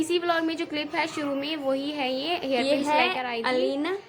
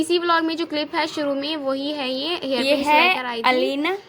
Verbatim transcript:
इसी व्लॉग में जो क्लिप है शुरू में वही है, ये हेयर पिन लेकर आई थी अलीना।